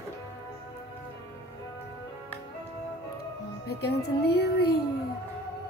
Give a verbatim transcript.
pegang sendiri.